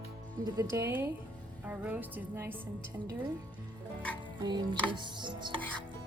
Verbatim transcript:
End of the day, our roast is nice and tender. I am just